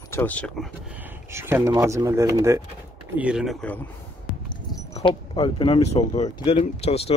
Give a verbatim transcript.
Çalışacak mı? Şu kendi malzemelerini de yerine koyalım. Hop, Alpina mis oldu. Gidelim çalıştıralım.